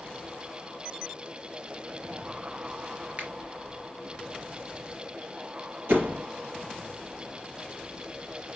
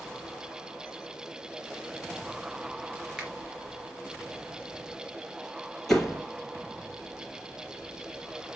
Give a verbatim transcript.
(no speech)